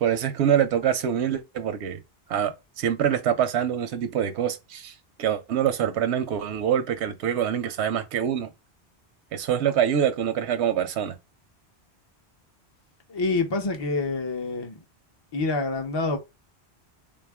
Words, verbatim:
Por eso es que uno le toca ser humilde, porque ah, siempre le está pasando ese tipo de cosas. Que a uno lo sorprendan con un golpe, que le toque con alguien que sabe más que uno. Eso es lo que ayuda a que uno crezca como persona. Y pasa que ir agrandado